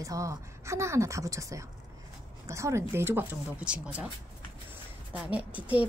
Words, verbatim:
그래서 하나하나 다 붙였어요. 그러니까 서른네 조각 정도 붙인 거죠. 그 다음에 디테일